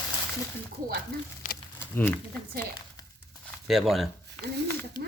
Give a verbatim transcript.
มันเป็นขวดนะอืมมันเป็นแฉะแฉะบ่อยนะอันนี้มันจากไหน